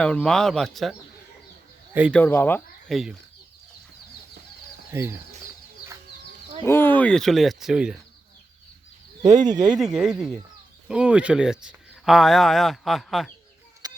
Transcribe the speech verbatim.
ওর মা আর বাচ্চা, এইটা ওর বাবা, এই যে এই যে ওই যে চলে যাচ্ছে, ওই যে এইদিকে এইদিকে এইদিকে ওই চলে যাচ্ছে। আয় আয় আয় আয় আয়